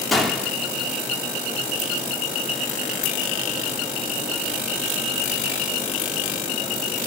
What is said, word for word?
(no speech)